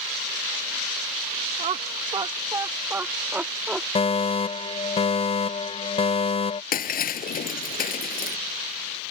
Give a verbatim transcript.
(no speech)